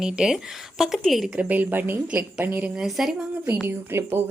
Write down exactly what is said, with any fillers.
பண்ணிவிட்டு பக்கத்தில் இருக்கிற பெல் பட்டனையும் கிளிக் பண்ணிடுங்க. சரி வாங்க வீடியோக்குள்ளே போக.